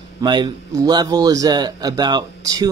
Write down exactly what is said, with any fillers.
My level is at about two